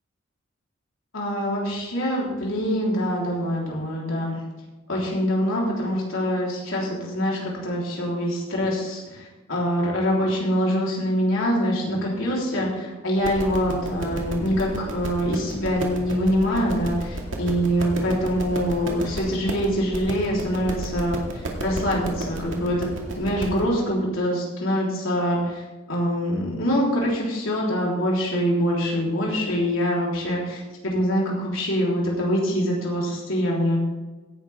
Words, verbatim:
А, вообще, блин, да, думаю думаю, да. Очень давно, потому что сейчас это, знаешь, как-то всё, весь стресс, а, р рабочий наложился на меня, знаешь, накопился, а я его-то никак, э, из себя не вынимаю, да. И поэтому всё тяжелее и тяжелее становится расслабиться. Как бы этот, знаешь, груз как будто становится, ам, ну, короче, всё, да, больше и больше и больше. И я вообще теперь не знаю, как вообще вот это выйти из этого состояния.